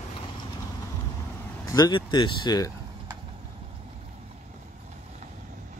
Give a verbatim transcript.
Look at this shit.